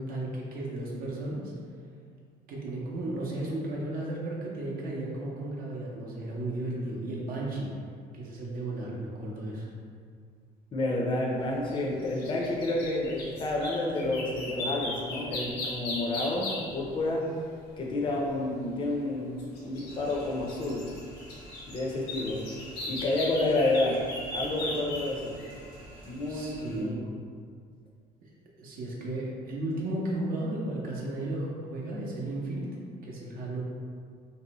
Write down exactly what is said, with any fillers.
tanque que es de dos personas, que tiene como, no sé, es un rayo láser, pero que tiene caída como con gravedad, no sé, era muy divertido. Y el Banshee, que ese es el de volar, me acuerdo de eso. ¿Verdad? El Banshee, el Banshee creo que estaba hablando de los, de los aliens, ¿no? El como morado, púrpura, que tira un, tiene un, un disparo como azul, de ese estilo, y caía con la gravedad, algo de todo eso. Muy sí. Si es que el último que he jugado, igual casi nadie lo juega, es el Infinite, que es el Halo